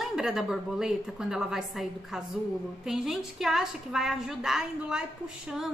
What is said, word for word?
Lembra da borboleta quando ela vai sair do casulo? Tem gente que acha que vai ajudar indo lá e puxando.